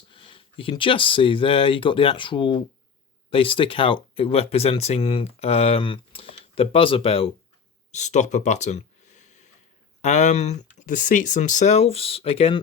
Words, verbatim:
You can just see there, you got the actual, they stick out representing um, the buzzer bell stopper button. Um, the seats themselves, again,